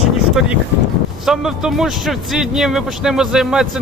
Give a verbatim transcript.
краще, ніж торік. Саме тому, що в ці дні ми почнемо займатися